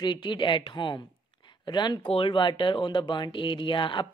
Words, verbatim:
treated at home. Run cold water on the burnt area.